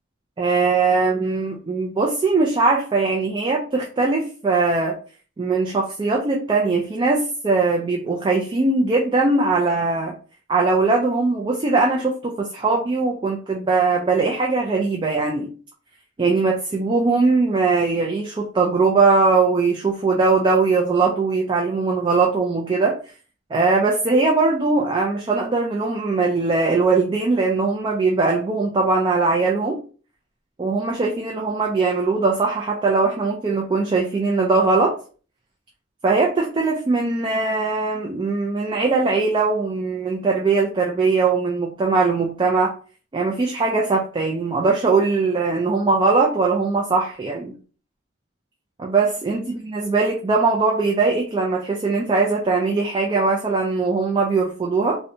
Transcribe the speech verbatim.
أم، بصي مش عارفة، يعني هي بتختلف آه، من شخصيات للتانية. في ناس آه، بيبقوا خايفين جدا على على أولادهم. وبصي ده أنا شفته في صحابي، وكنت ب- بلاقي حاجة غريبة يعني. يعني ما تسيبوهم آه، يعيشوا التجربة ويشوفوا ده وده ويغلطوا ويتعلموا من غلطهم وكده. آه، بس هي برضو آه، مش هنقدر نلوم ال- الوالدين، لأن هم بيبقى قلبهم طبعا على عيالهم، وهم شايفين اللي هم بيعملوه ده صح، حتى لو احنا ممكن نكون شايفين ان ده غلط. فهي بتختلف من آه، من عيلة لعيلة، ومن تربية لتربية، ومن مجتمع لمجتمع. يعني مفيش حاجة ثابتة، يعني ما اقدرش اقول ان هم غلط ولا هم صح يعني. بس انتي بالنسبة لك ده موضوع بيضايقك لما تحسي ان انت عايزة تعملي حاجة مثلا وهم بيرفضوها؟